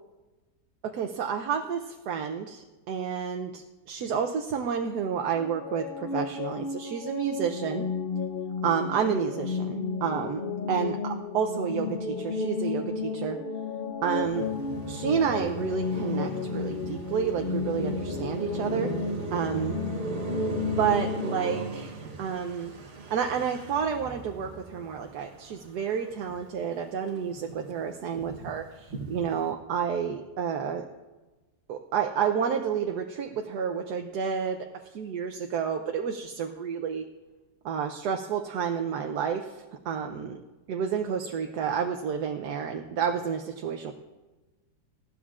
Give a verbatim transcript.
Okay, so I have this friend, and she's also someone who I work with professionally. So she's a musician. Um, I'm a musician, um, and also a yoga teacher. She's a yoga teacher. Um, she and I really connect really deeply. Like we really understand each other. Um, but like, um, and I and I thought I wanted to work with her more. Like I, she's very talented. I've done music with her. I sang with her. You know, I. Uh, I, I wanted to lead a retreat with her, which I did a few years ago, but it was just a really uh, stressful time in my life. Um, it was in Costa Rica. I was living there, and I was in a situation